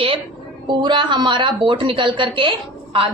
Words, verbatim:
ये पूरा हमारा बोट निकल करके